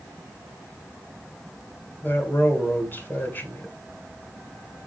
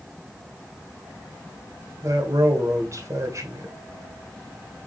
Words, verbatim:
That railroad's catching it.